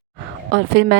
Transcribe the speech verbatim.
और फिर मैं